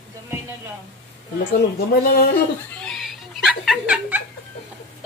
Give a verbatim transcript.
Gamay na lang. Gamay na lang.